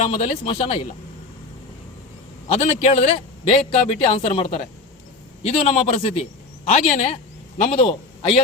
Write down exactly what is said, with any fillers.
ಗ್ರಾಮದಲ್ಲಿ ಸ್ಮಶಾನ ಇಲ್ಲ. ಅದನ್ನು ಕೇಳಿದ್ರೆ ಬೇಕಾಬಿಟ್ಟು ಆನ್ಸರ್ ಮಾಡ್ತಾರೆ. ಇದು ನಮ್ಮ ಪರಿಸ್ಥಿತಿ. ಹಾಗೇನೆ ನಮ್ಮದು